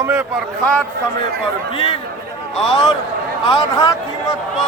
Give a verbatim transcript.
समय पर खाद, समय पर बीज और आधा कीमत पर